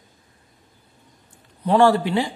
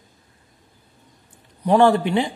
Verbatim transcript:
மூணாவது பின்னு